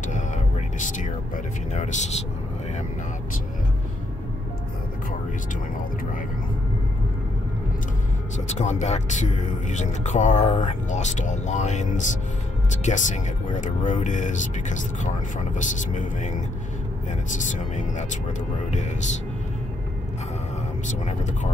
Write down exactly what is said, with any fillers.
uh, ready to steer. But if you notice, I am not. Uh, uh, the car is doing all the driving. So it's gone back to using the car, lost all lines. It's guessing at where the road is because the car in front of us is moving, and it's assuming that's where the road is. Um, so whenever the car